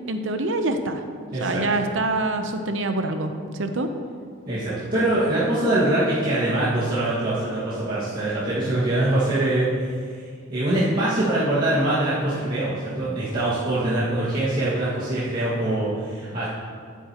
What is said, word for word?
en teoría ya está. O sea, ya está sostenida por algo, ¿cierto? Exacto. Pero la cosa del rack es que además no solamente va a ser una cosa para sostener la tele, sino que además va a ser eh, eh, un espacio para guardar más de las cosas que creamos, ¿cierto? Necesitamos orden, alguna urgencia, algunas cosillas que creamos como